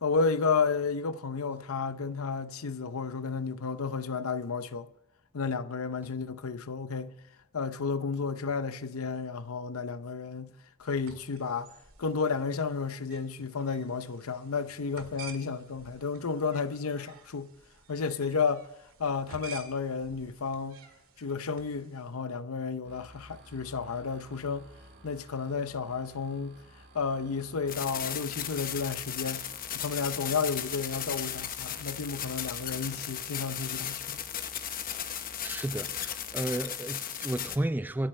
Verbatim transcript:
呃，我有一个一个朋友，他跟他妻子或者说跟他女朋友都很喜欢打羽毛球，那两个人完全就可以说 OK，呃，除了工作之外的时间，然后那两个人可以去把更多两个人相处的时间去放在羽毛球上，那是一个非常理想的状态。但这种状态毕竟是少数，而且随着呃他们两个人女方这个生育，然后两个人有了孩孩就是小孩的出生，那可能在小孩从呃一岁到六七岁的这段时间，他们俩总要有一个人要照顾小孩，那并不可能两个人一起经常出去打球。是的，呃，我同意你说